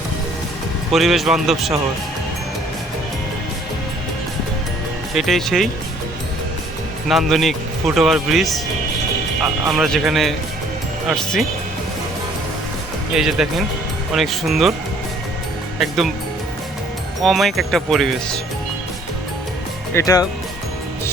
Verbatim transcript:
পরিবেশ বান্ধব শহর। এটাই সেই নান্দনিক ফুটওভার ব্রিজ আমরা যেখানে আসছি। এই যে দেখেন অনেক সুন্দর, একদম অমায়িক একটা পরিবেশ। এটা